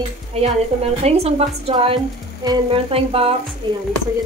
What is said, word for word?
Ayan, ito meron tayong isang box dyan. And meron tayong box. Ayan. So,